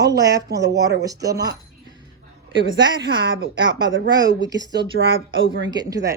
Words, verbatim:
left when the water was still not, it was that high, but out by the road, we could still drive over and get into that